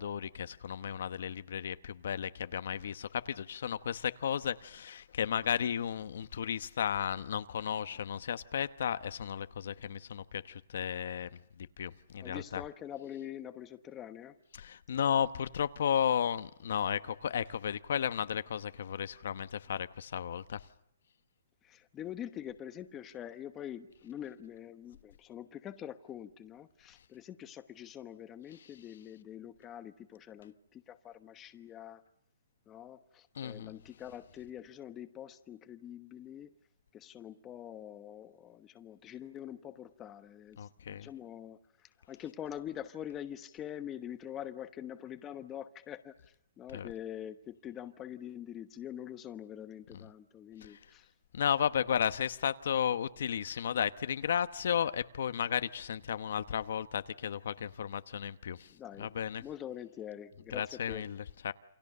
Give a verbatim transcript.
Mondadori, che secondo me è una delle librerie più belle che abbia mai visto. Capito? Ci sono queste cose che magari un, un turista non conosce, non si aspetta, e sono le cose che mi sono piaciute di più, in Hai visto realtà. anche Napoli, Napoli sotterranea? No, purtroppo no, ecco, que- ecco, vedi, quella è una delle cose che vorrei sicuramente fare questa volta. Devo dirti che per esempio c'è, io poi a me- me- sono più che altro racconti, no? Per esempio so che ci sono veramente delle- dei locali, tipo c'è l'antica farmacia, no? Eh, Mhm. l'antica latteria, ci sono dei posti incredibili che sono un po', diciamo, ti ci devono un po' portare, Ok. diciamo, anche un po' una guida fuori dagli schemi, devi trovare qualche napoletano doc, no? Certo. Che, che ti dà un paio di indirizzi. Io non lo sono veramente Mm. tanto, quindi... No, vabbè, guarda, sei stato utilissimo. Dai, ti ringrazio e poi magari ci sentiamo un'altra volta, ti chiedo qualche informazione in più. Va Dai, bene? molto volentieri. Grazie a Grazie te. mille. Ciao.